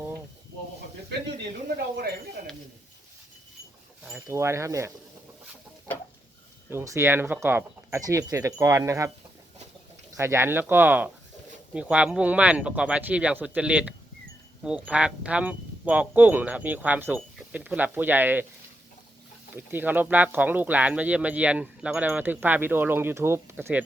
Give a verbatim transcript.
เป็นอยู่ดีลุ้นมาเดาอะไรไม่ขนาดนี้หลายตัวนะครับเนี่ยลุงเซียนประกอบอาชีพเกษตรกรนะครับขยันแล้วก็มีความมุ่งมั่นประกอบอาชีพอย่างสุจริตปลูกผักทำบ่อกุ้งนะครับมีความสุขเป็นผู้หลักผู้ใหญ่ที่เคารพรักของลูกหลานมาเยี่ยมมาเยียนเราก็ได้มาบันทึกภาพวิดีโอลง ยูทูบ เกษตร